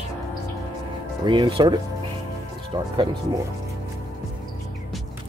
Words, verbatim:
reinsert it, and start cutting some more.